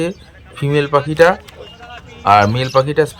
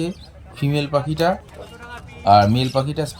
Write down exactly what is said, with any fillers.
female পাখিটা আর mail পাখিটা